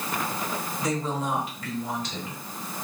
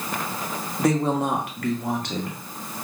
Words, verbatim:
They will not be wanted.